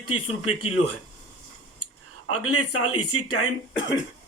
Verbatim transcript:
तीस रुपये किलो है। अगले साल इसी टाइम